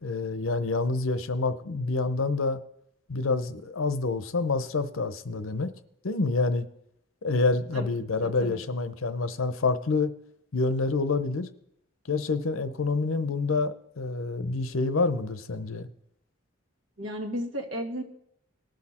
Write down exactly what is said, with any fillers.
E, yani yalnız yaşamak bir yandan da biraz az da olsa masraf da aslında demek, değil mi? Yani eğer Evet, tabii beraber kesinlikle. yaşama imkanı varsa hani farklı yönleri olabilir. Gerçekten ekonominin bunda e, bir şeyi var mıdır sence? Yani bizde evde